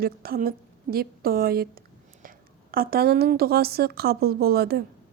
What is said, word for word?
таныт деп дуа ет. Ата-ананың дұғасы қабыл болады.